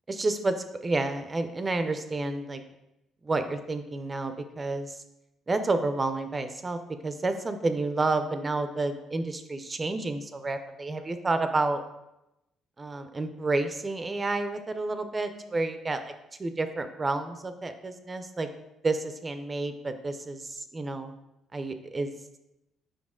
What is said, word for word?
It's just what's yeah, and and I understand, like, what you're thinking now because that's overwhelming by itself because that's something you love, but now the industry's changing so rapidly. Have you thought about, um, embracing A I with it a little bit to where you got, like, two different realms of that business? Like, this is handmade, but this is, you know, I is